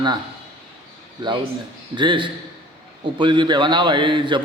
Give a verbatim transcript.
ના બ્લાઉઝ ને ડ્રેસ ઉપર જે પહેરવાના આવે એ